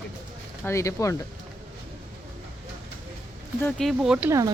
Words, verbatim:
അത് ഇരിപ്പുണ്ട്. ഇതൊക്കെ ഈ ബോട്ടിലാണോ?